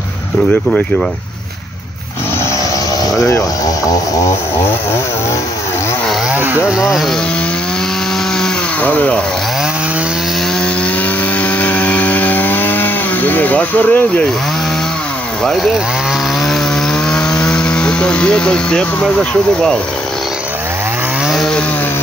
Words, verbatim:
Vamos ver como é que vai. Olha aí, ó. Essa é nova, né? Olha aí, ó. E o negócio rende aí. Vai ver. Botãozinho, dois tempos, mas achou de bola.